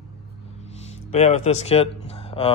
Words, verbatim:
But yeah, with this kit,